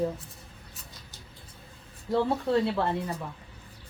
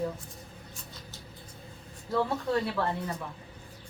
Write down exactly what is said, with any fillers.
โลเมื่อคืนเนี่ยบอกอันนี้นะบอก